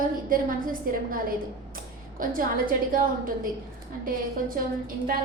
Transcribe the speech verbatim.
ఇద్దరి మనసు స్థిరంగా లేదు, కొంచెం అలచడిగా ఉంటుంది, అంటే కొంచెం ఇన్బ్యాలెన్స్